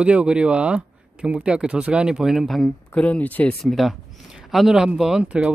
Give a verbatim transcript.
오데오 거리와 경북대학교 도서관이 보이는 방, 그런 위치에 있습니다. 안으로 한번 들어가